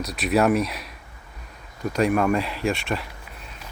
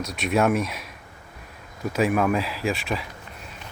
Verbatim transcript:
Z drzwiami tutaj mamy jeszcze